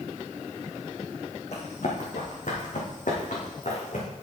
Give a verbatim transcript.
(no speech)